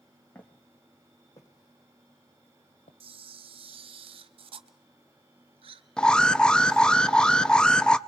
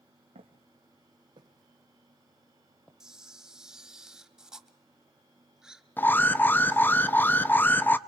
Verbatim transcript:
(no speech)